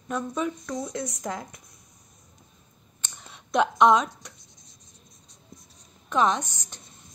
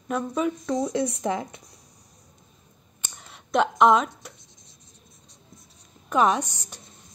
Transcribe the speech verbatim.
Number two is that the earth cast